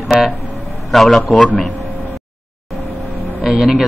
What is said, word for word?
है रावलाकोट में, यानी कि